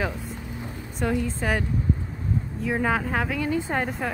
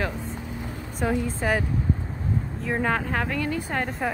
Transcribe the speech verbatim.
So he said, you're not having any side effects.